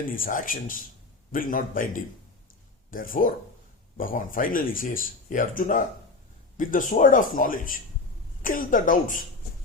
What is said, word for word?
his actions will not bind him. Therefore, Bhagavan finally says, Hey Arjuna, with the sword of knowledge, kill the doubts